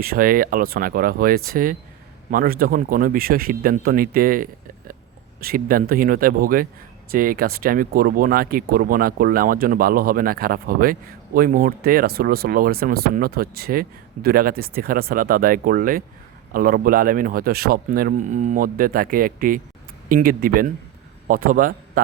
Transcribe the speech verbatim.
বিষয়ে আলোচনা করা হয়েছে। মানুষ যখন কোনো বিষয়ে সিদ্ধান্ত নিতে সিদ্ধান্তহীনতায় ভোগে যে এই কাজটি আমি করব না কি করব না করলে আমার জন্য ভালো হবে না খারাপ হবে, ওই মুহূর্তে রাসূলুল্লাহ সাল্লাল্লাহু আলাইহি ওয়াসাল্লামের সুন্নত হচ্ছে দুই রাকাত ইস্তিখারা সালাত আদায় করলে আল্লাহ রাব্বুল আলামিন হয়তো স্বপ্নের মধ্যে তাকে একটি ইঙ্গিত দিবেন অথবা